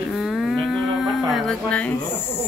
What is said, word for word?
Mm, they look nice.